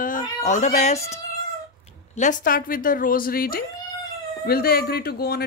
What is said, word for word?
All the best. Let's start with the Rose reading. Will they agree to go on a